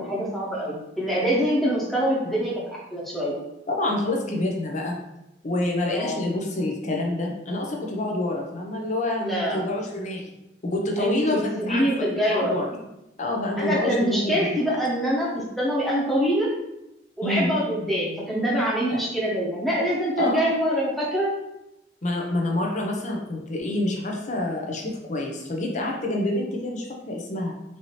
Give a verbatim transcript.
حاجة صعبة أوي. الإعدادي يمكن وثانوي الدنيا كانت أحلى شوية. طبعًا خلاص كبرنا بقى، وما بقيناش آه. نبُص للكلام ده، أنا أصلًا كنت باقعد ورا فاهمة، اللي هو يعني ما لا. توجعوش دماغي، وكنت طويلة أنتِ فأنتِ سيبيني عارفة ترجعي باقعد ورا. ورا. آه، ما أنا أنا كان دماغي مشكلتي بقى إن أنا في الثانوي أنا طويلة وباحب إمم. أقعد قدّام، فكان ده بقى عامل لي مشكلة دايمًا، لأ لازم آه. ترجعي ورا فاكرة؟ ما أنا ما أنا مرّة مثلًا كنت إيه، مش عارفة أشوف كويس، فجيت قعدت جنب بنت كده مش فاكرة اسمها.